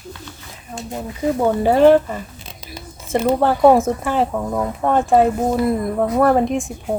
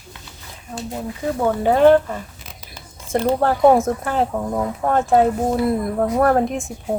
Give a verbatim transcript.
เอาบนคือบนเด้อค่ะสรุปว่าโค้งสุดท้ายของหลวงพ่อใจบุญวันงวดวันที่สิบหก